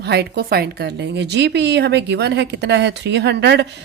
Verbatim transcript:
Height को find कर लेंगे। जी पी हमें गिवन है कितना है थ्री हंड्रेड,